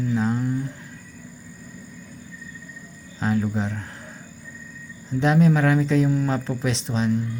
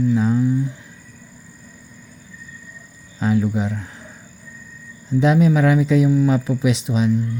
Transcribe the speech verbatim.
ng uh, lugar. Ang dami, marami kayong mapupwestuhan